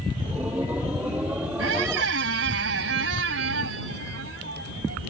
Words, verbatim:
(no speech)